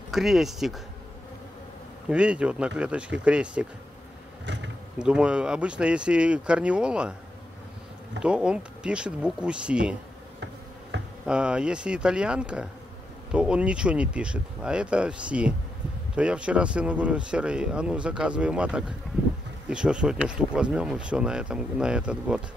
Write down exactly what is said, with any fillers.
крестик. Видите, вот на клеточке крестик. Думаю, обычно если карнивола, то он пишет букву Си. А если итальянка, то он ничего не пишет. А это Си. То я вчера сыну говорю: Серый, а ну заказывай маток. Еще сотню штук возьмем и все на, этом, на этот год.